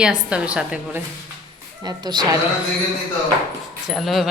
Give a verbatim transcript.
আসতে হবে সাথে করে এত শাড়ি। চলো